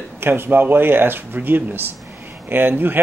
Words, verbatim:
comes my way, I ask for forgiveness. And you have